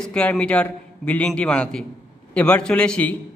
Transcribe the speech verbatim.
Square metre বিল্ডিংটি বানাতে। এবার চলে আসি